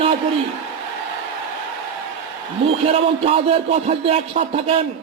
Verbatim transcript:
করি মুখের এবং কাজের কথা যদি একসাথে থাকেন